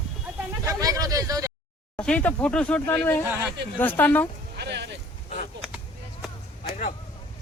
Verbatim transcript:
इथं फोटोशूट चालू आहे दोस्तांनो.